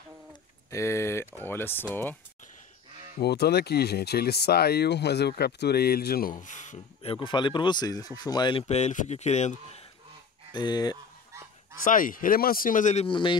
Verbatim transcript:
É, olha só. Voltando aqui, gente, ele saiu, mas eu capturei ele de novo. É o que eu falei pra vocês, se eu filmar ele em pé, ele fica querendo é, sair. Ele é mansinho, mas ele meio